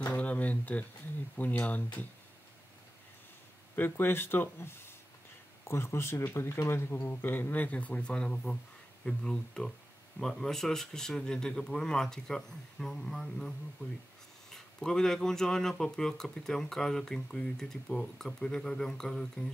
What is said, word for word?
sono veramente ripugnanti. Per questo consiglio praticamente proprio che non è che fuori fanno proprio è brutto, ma verso la scrizione gente che è problematica, no, ma non così. Può capitare che un giorno proprio capita un caso che in cui che tipo capita un caso che